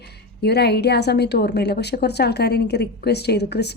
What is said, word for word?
ഈ ഒരു ഐഡിയ ആ സമയത്ത് ഓർമ്മയില്ല. പക്ഷേ കുറച്ച് ആൾക്കാർ എനിക്ക് റിക്വസ്റ്റ് ചെയ്തു ക്രിസ്മസ്